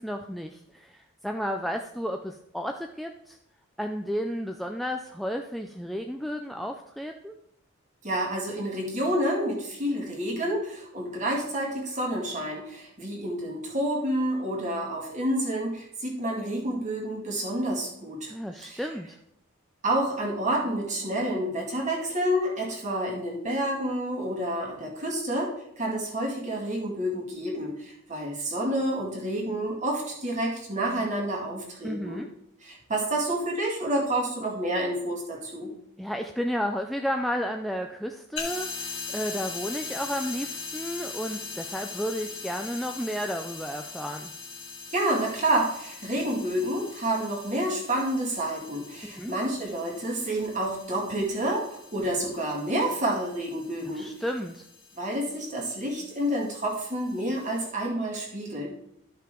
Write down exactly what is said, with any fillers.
Noch nicht. Sag mal, weißt du, ob es Orte gibt, an denen besonders häufig Regenbögen auftreten? Ja, also in Regionen mit viel Regen und gleichzeitig Sonnenschein, wie in den Tropen oder auf Inseln, sieht man Regenbögen besonders gut. Ja, stimmt. Auch an Orten mit schnellen Wetterwechseln, etwa in den Bergen oder an der Küste, kann es häufiger Regenbögen geben, weil Sonne und Regen oft direkt nacheinander auftreten. Mhm. Passt das so für dich oder brauchst du noch mehr Infos dazu? Ja, ich bin ja häufiger mal an der Küste, äh, da wohne ich auch am liebsten und deshalb würde ich gerne noch mehr darüber erfahren. Ja, na klar. Regenbögen haben noch mehr spannende Seiten. Mhm. Manche Leute sehen auch doppelte oder sogar mehrfache Regenbögen, Stimmt. weil sich das Licht in den Tropfen mehr als einmal spiegelt.